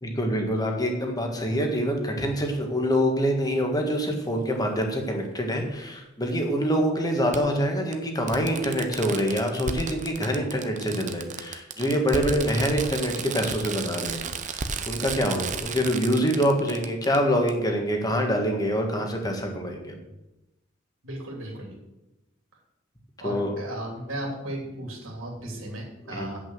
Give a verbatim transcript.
बिल्कुल, बिल्कुल, आपकी एकदम बात सही है। जीवन कठिन सिर्फ़ उन लोगों के लिए नहीं होगा जो सिर्फ़ फ़ोन के माध्यम से कनेक्टेड हैं, बल्कि उन लोगों के लिए ज़्यादा हो जाएगा जिनकी कमाई इंटरनेट से हो रही है। आप सोचिए जिनके घर इंटरनेट से चल रहे हैं, जो ये बड़े-बड़े महल इंटरनेट के पैसों से बना रहे हैं, उनका क्या होगा? उनके तो व्यूज़ ही ड्रॉप हो जाएँगे, क्या व्लॉगिंग करेंगे, कहाँ डालेंगे और कहाँ से पैसा कमाएँगे? बिल्कुल, तो और अ, मैं आपको एक पूछता हूँ अब इसी में हुँ, अ